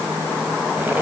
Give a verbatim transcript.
(no speech)